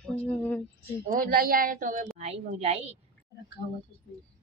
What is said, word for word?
वो ले आए तो भाई भौजाई रखा हुआ था।